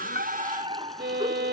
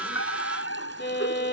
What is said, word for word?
(no speech)